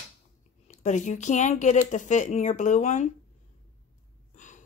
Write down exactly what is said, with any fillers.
But if you can get it to fit in your blue one,